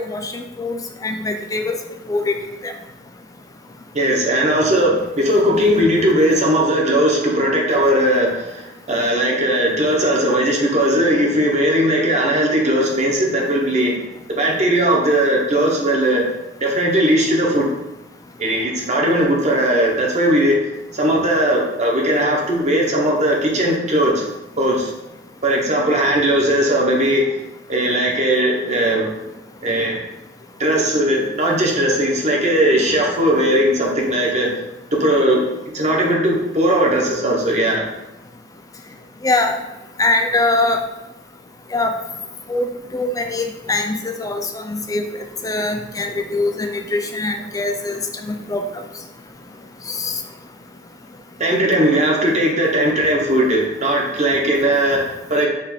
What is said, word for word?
washing fruits and vegetables before eating them. Yes, and also before cooking, we need to wear some of the gloves to protect our uh, uh, like uh, clothes also. Why? Just because uh, if we wearing like uh, unhealthy clothes, means that will be the bacteria of the clothes will uh, definitely lead to the food. It- It's not even good for. Uh, that's why we some of the uh, we can have to wear some of the kitchen clothes. Clothes. For example, hand gloves or maybe uh, like a, uh, a dress, uh, not just dress. It's like a chef wearing something like uh, to pro. It's not able to pour our dresses also. Yeah. Yeah, and uh, yeah, food too many times is also unsafe. It uh, can reduce the nutrition and cause uh, stomach problems. Time to time we have to take the time to time food, not like in a for